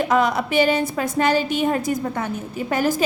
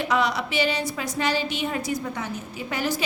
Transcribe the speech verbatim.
Appearance, personality, हर चीज़ बतानी होती है। पहले उसके